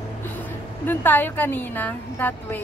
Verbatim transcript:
Doon tayo kanina, that way.